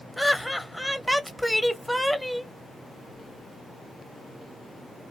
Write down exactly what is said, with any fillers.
That's pretty funny.